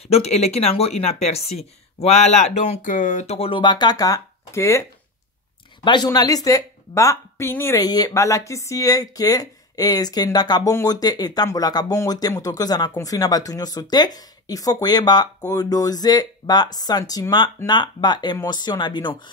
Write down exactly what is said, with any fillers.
Donc eleki nango inaperçu. Voilà, donc euh, tokoloba kaka ke ba journaliste ba pinireye ba lakisiye ke e skendaka bongo te etambolaka bongo te mutokoza na conflit na batunyo sote. Il faut que ba doser ba sentiment na ba émotion na bino.